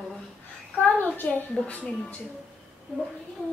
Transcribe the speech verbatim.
कहाँ नीचे? बुक्स में नीचे।